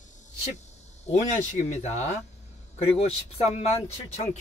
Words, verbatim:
십오 년씩입니다. 그리고 십삼만 칠천